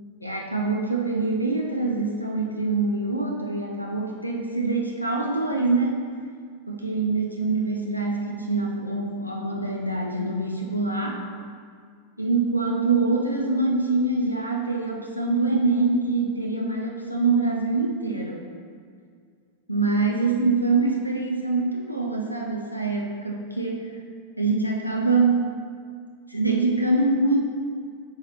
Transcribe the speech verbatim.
É, acabou que eu peguei bem a transição entre um e outro e acabou que teve que se dedicar aos dois, né? Porque ainda tinha universidades que tinham a, a modalidade do vestibular, enquanto outras mantinha já teria a opção do Enem, que teria mais opção no Brasil inteiro. Mas, assim, foi uma experiência muito boa, sabe, essa época, porque a gente acaba se dedicando muito.